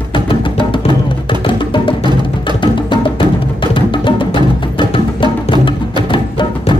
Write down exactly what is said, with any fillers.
(no speech)